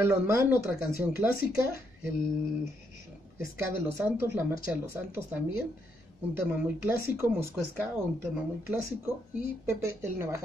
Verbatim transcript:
Marlon Mann, otra canción clásica, el ska de los Santos, la marcha de los Santos también, un tema muy clásico, Moscú Ska, un tema muy clásico, y Pepe el Navaja.